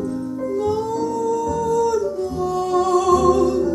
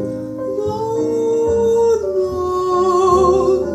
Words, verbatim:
(no speech)